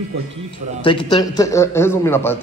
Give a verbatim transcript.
Aqui pra... Tem que ter, ter, resumindo, rapaz.